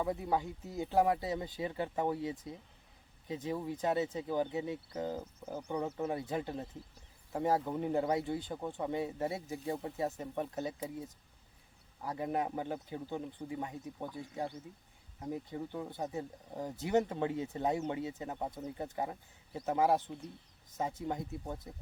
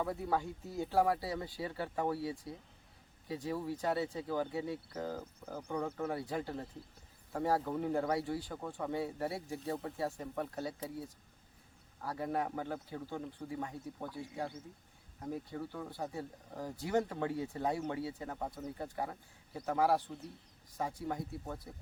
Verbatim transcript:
આ બધી માહિતી એટલા માટે અમે શેર કરતા હોઈએ છીએ કે જેવું વિચારે છે કે ઓર્ગેનિક પ્રોડક્ટોના રિઝલ્ટ નથી. તમે આ ઘઉંની નરવાઈ જોઈ શકો છો. અમે દરેક જગ્યા ઉપરથી આ સેમ્પલ કલેક્ટ કરીએ છીએ. આગળના મતલબ ખેડૂતો સુધી માહિતી પહોંચે ત્યાં સુધી અમે ખેડૂતો સાથે જીવંત મળીએ છીએ, લાઈવ મળીએ છીએ. એના પાછળનું એક જ કારણ કે તમારા સુધી સાચી માહિતી પહોંચે.